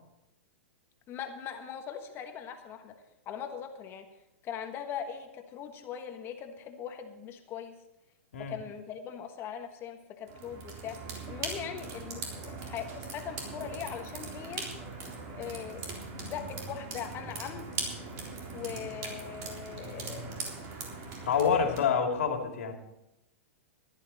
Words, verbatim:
ما ما, ما وصلتش تقريبا لاحسن واحده على ما اتذكر يعني. كان عندها بقى ايه، كانت رود شويه لان هي كانت بتحب واحد مش كويس، فكان تقريبا مؤثر عليها نفسيا، فكانت رود وبتاع. المهم يعني حياتها مشهوره ليه؟ علشان هي زقت واحده انعم و اتعورت بقى او اتخبطت يعني.